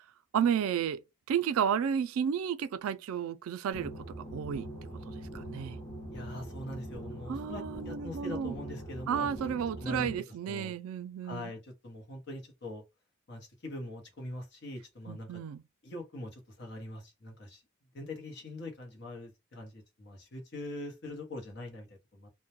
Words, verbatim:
雨天気が悪い日に結構体調を崩されることが多いってことですかね？いや、そうなんですよ。もうおそらくああ、気なるほ圧のせいだと思うんど。ですけども、ああ、それはお辛いで雨が降りますと、すね。うんうん。はい、ちょっともうほんとにちょっと、まあ、ちょっと気分も落ち込みますし、ちょっと、ま、なんか、うん。意欲もちょっと下がりますし、なんかし全体的にしんどい感じもあるって感じで、ちょっと、ま、集中するどころじゃないなみたいなところもあ